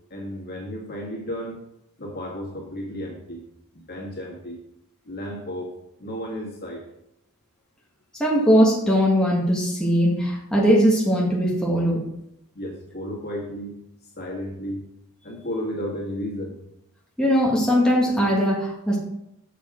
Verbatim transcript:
And when you finally turn, the park was completely empty, bench empty, lamp off, no one in sight. Some ghosts don't want to see, uh, they just want to be followed. Yes, follow quietly, silently, and follow without any reason. You know, sometimes either